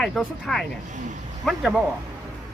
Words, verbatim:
ไอ้ตัวสุดท้ายเนี่ยมันจะบอก